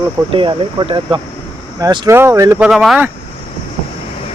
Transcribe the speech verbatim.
కొట్టేయాలి, కొట్టేద్దాం. Master వెళ్ళిపోదామా?